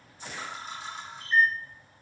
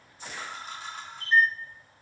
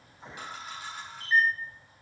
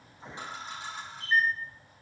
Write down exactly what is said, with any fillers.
(no speech)